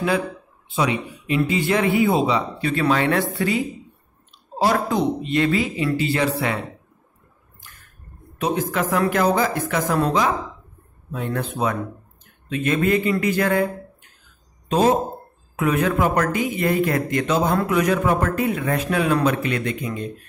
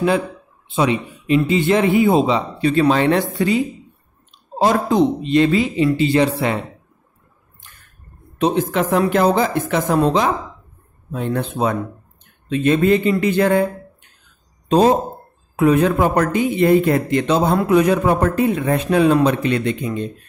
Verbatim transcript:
Sorry integer ही होगा, क्योंकि minus three और टू ये भी इंटीजर्स हैं। तो इसका सम क्या होगा, इसका सम होगा माइनस वन, तो ये भी एक इंटीजर है। तो क्लोजर प्रॉपर्टी यही कहती है। तो अब हम क्लोजर प्रॉपर्टी रैशनल नंबर के लिए देखेंगे।